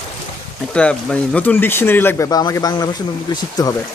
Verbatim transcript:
একটা মানে নতুন ডিকশনারি লাগবে বা আমাকে বাংলা ভাষা নতুন করে শিখতে হবে।